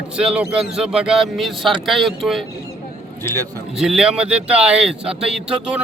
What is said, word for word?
च्या लोकांचं बघा, मी सारखा येतोय जिल्ह्यात जिल्ह्यामध्ये तर आहेच. आता इथं दोन